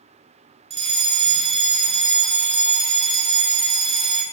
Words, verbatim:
(no speech)